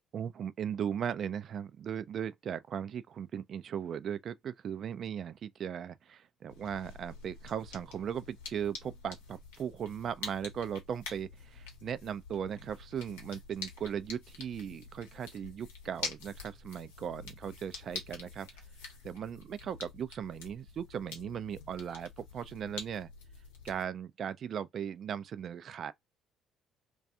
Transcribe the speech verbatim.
โอ้ ผมเอ็นดูมากเลยนะครับ ด้วย ด้วยจากความที่คุณเป็น introvert ด้วย ก็ ก็คือไม่ ไม่อยากที่จะแบบว่า อ่า ไปเข้าสังคม แล้วก็ไปเจอพบปะกับผู้คนมากมาย แล้วก็เราต้องไปแนะนำตัวนะครับ ซึ่งมันเป็นกลยุทธ์ที่ค่อนข้างจะยุคเก่านะครับ สมัยก่อนเขาจะใช้กันนะครับ แต่มันไม่เข้ากับยุคสมัยนี้ ยุคสมัยนี้มันมีออนไลน์ เพราะ เพราะฉะนั้นแล้วเนี่ย การ การที่เราไปนำเสนอขาย